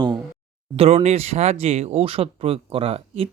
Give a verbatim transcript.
দ্রোণের সাহায্যে ঔষধ প্রয়োগ করা।